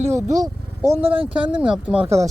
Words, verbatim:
geliyordu. Onu da ben kendim yaptım arkadaşlar.